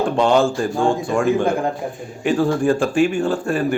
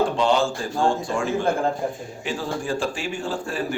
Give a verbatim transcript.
ਇਕਬਾਲ ਤੇ ਬਹੁਤ ਸੋਹਣੀ ਇਹ ਤੁਸੀਂ ਤਰਤੀਬ ਹੀ ਗਲਤ ਕਰ ਦਿੰਦੇ